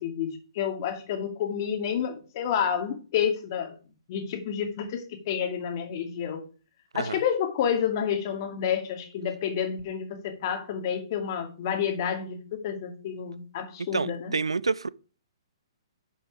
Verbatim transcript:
existe, porque eu acho que eu não comi nem, sei lá, um terço da, de tipos de frutas que tem ali na minha região. Acho que é a mesma coisa na região Nordeste, acho que dependendo de onde você tá também tem uma variedade de frutas assim absurda, Então, né? tem muita fruta.